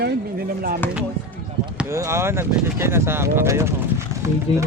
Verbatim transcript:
Mininom namin. Oo, nag-visit kayo. Nasa pa kayo.